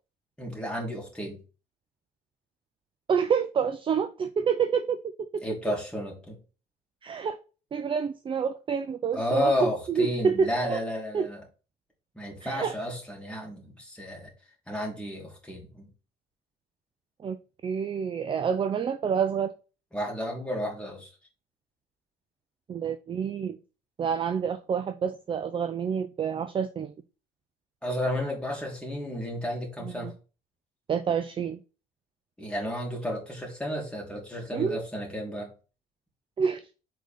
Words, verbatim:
لأ عندي أختين. بتوع الشنط. إيه بتوع الشنط دول؟ في براند اسمها أختين بتوع آه الشنط. أختين لا لا لا لا لا ما ينفعش أصلا يعني بس أنا عندي أختين. اوكي، أكبر منك ولا أصغر؟ واحدة أكبر وواحدة أصغر. لذيذ. لا أنا عندي أخ واحد بس أصغر مني بعشر سنين. أصغر منك بعشر سنين، اللي أنت عندك كام سنة؟ تلاتة وعشرين. يعني هو عنده تلتاشر سنة، س- تلتاشر سنة ده في سنة كام بقى؟